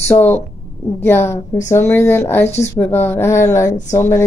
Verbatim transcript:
So yeah, for some reason I just forgot. I had like so many